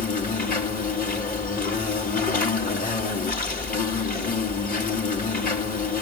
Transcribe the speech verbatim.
(no speech)